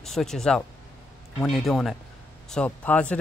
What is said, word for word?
switches out when you're doing it. So positive